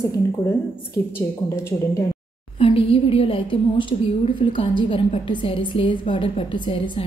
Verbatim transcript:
Second కూడా skip చేయకుండా చూడండి. అండ్ ఈ వీడియోలో అయితే మోస్ట్ బ్యూటిఫుల్ కాంజీవరం పట్టు శారీస్, లేస్ బార్డర్ పట్టు శారీస్